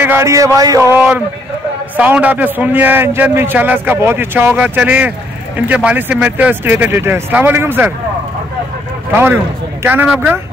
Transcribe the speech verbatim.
गाड़ी है भाई और साउंड आपने सुन लिया है, इंजन भी इंशाल्लाह इसका बहुत ही अच्छा होगा। चलिए इनके मालिक से मिलते हैं, इसके डिटेल्स। अस्सलाम वालेकुम सर। अस्सलाम वालेकुम, क्या नाम है आपका?